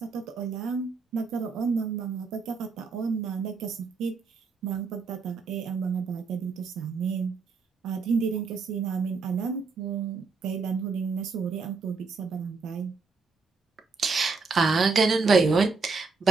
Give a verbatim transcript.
Sa totoo lang, nagkaroon ng mga pagkakataon na nagkasakit ng pagtatae ang mga bata dito sa'min. At hindi rin kasi namin alam kung kailan huling nasuri ang tubig sa barangay. Ah, ganun ba yun?